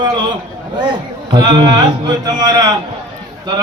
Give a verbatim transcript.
આજ કોઈ તમારા